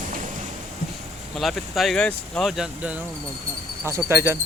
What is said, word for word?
Malapit na tayo guys. Oh, dyan, dyan, oh, pasok tayo dyan.